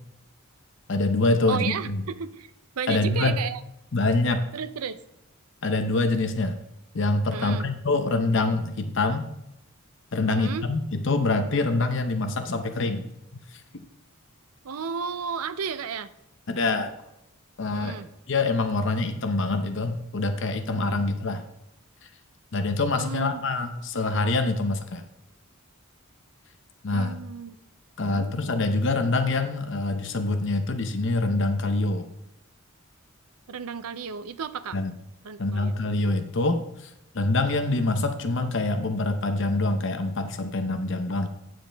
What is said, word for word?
Ada dua itu Oh ya, jenisnya. banyak Ada juga dua, ya kayak. banyak. Terus terus. Ada dua jenisnya. Yang pertama Hmm. itu rendang hitam. Rendang Hmm. hitam itu berarti rendang yang dimasak sampai kering. Oh, ada ya kak ya? Ada, eh, Hmm. dia emang warnanya hitam banget itu, udah kayak hitam arang gitu lah. Dan itu masaknya Oh. lama, seharian itu masaknya. Nah, Hmm. ka- terus ada juga rendang yang eh, disebutnya itu di sini rendang kalio. Rendang kalio. Itu apa kak? Dan Rendang rendang kalio. kalio itu rendang yang dimasak cuma kayak beberapa jam doang, kayak empat sampai enam jam doang.